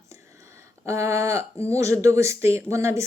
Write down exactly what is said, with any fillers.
може довести, вона